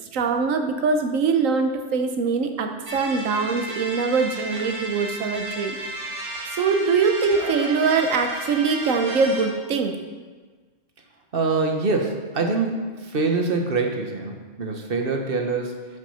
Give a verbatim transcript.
stronger because we learn to face many ups and downs in our journey towards our dream. So, do you think failure actually can be a good thing? Uh, yes, I think failure is a great teacher, you know, because failure tells us